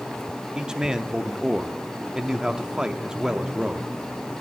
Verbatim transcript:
Each man told an oar, and knew how to fight as well as row.